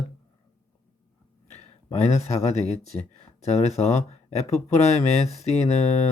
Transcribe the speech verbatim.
마이너스 사가 되겠지. 자, 그래서 F'의 C는